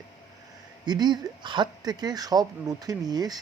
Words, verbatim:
ইডির হাত থেকে সব নথি নিয়ে